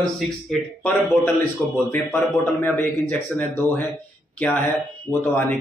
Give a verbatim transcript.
Six eight पर बोतल इसको बोलते हैं। पर बोतल में अब एक इंजेक्शन है, दो है, क्या है वो तो आने